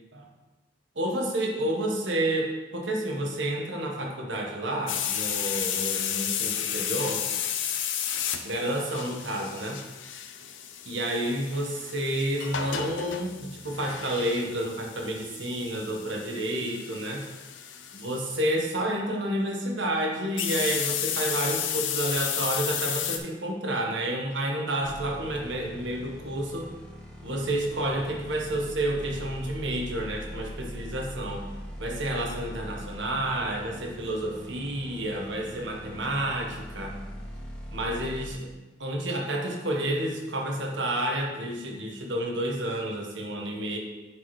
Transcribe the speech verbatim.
Ou você, ou você, porque assim, você entra na faculdade lá, no, no ensino superior, graduação no caso, né? E aí você não, tipo, faz pra letras, ou faz pra medicinas, ou pra direito, né? Você só entra na universidade e aí você faz vários cursos aleatórios até você se encontrar, né? Aí não dá, lá pro meio do curso, você escolhe o que, que vai ser o seu, o que chamam de major, né? Tipo uma especialização. Vai ser relações internacionais, vai ser filosofia, vai ser matemática. Mas eles, antes, até tu escolher eles, qual vai ser a tua área, eles te, eles te dão uns dois anos, assim, um ano e meio.